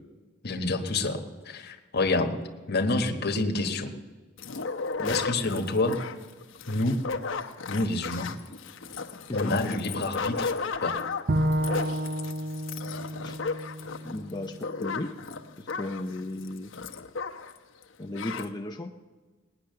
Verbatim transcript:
J'aime bien tout ça. Regarde, maintenant je vais te poser une question. Est-ce que selon toi, nous, nous les humains, on a le libre arbitre ou pas? Bah, je trouve que oui, parce qu'on est, on est libre de nos choix.